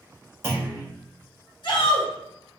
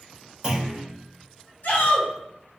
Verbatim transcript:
(no speech)